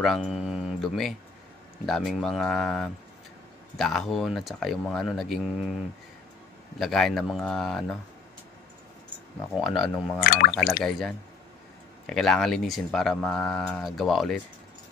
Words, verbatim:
sobrang dumi. Daming mga dahon at saka yung mga ano naging lagayan ng mga ano kung ano-anong mga nakalagay dyan. Kaya kailangan linisin para magawa ulit.